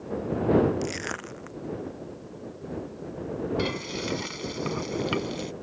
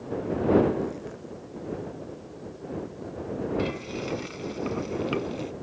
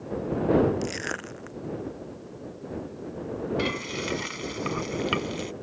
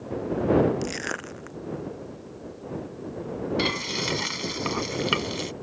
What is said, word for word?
(no speech)